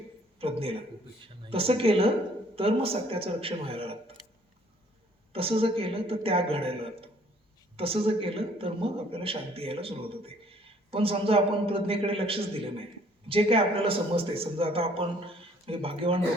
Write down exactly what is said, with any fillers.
प्रज्ञेला. तसं केलं तर मग सत्याचं रक्षण व्हायला लागतं. तसं जर केलं तर त्याग घडायला लागतो. तसं जर केलं तर मग आपल्याला शांती यायला सुरुवात होते. पण समजा आपण प्रज्ञेकडे लक्षच दिलं नाही, जे काय आपल्याला समजते, समजा आता आपण भाग्यवान